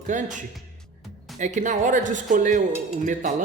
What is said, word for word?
é que na hora de escolher o, o metalão,